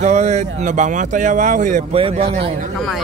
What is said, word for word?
No, vamos hasta allá abajo y después vamos.